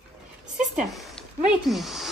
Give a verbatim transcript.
Sister, wait me.